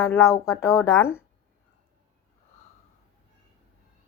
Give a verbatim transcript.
লাউ কাটাও ডান।